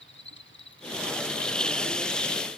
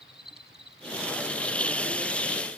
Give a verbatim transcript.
(no speech)